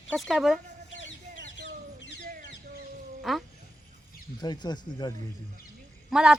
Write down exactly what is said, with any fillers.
कसं काय बरं आ जायचं असं गाडी घ्यायची मला